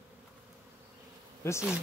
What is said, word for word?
This is